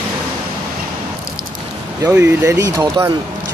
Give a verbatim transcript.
由于雷力头段